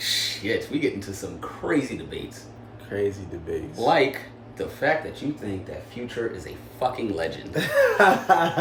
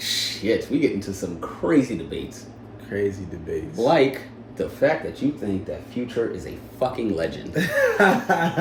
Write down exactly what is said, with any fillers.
Shit, we get into some crazy debates. Crazy debates. Like the fact that you think that Future is a fucking legend.